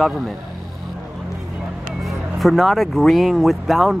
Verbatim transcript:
government for not agreeing with boundaries.